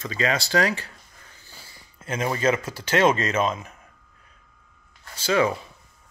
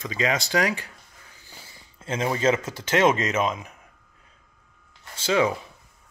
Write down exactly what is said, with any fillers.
for the gas tank, and then we got to put the tailgate on. So